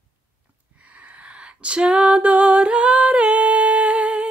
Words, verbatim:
Ci adorare